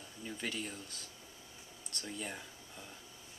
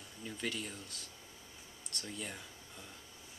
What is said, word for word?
new videos. So yeah, uh,